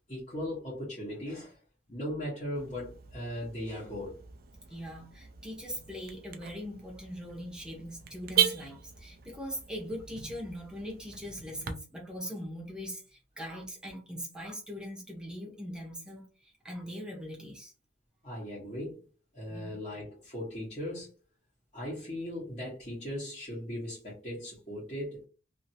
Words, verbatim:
equal opportunities no matter what uh, they are born. Yeah, teachers play a very important role in shaping students' lives because a good teacher not only teaches lessons but also motivates, guides, and inspires students to believe in themselves and their abilities. I agree. Uh, like for teachers, I feel that teachers should be respected, supported,